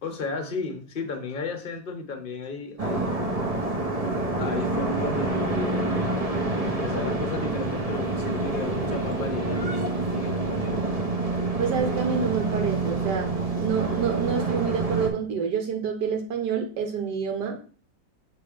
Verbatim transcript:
O sea, sí, sí, también hay acentos y también hay, hay formas de expresar las cosas diferentes, pero siento que hay mucha más variedad. Pues sabes que a mí no me parece, o sea, no, no, no estoy muy de acuerdo contigo. Yo siento que el español es un idioma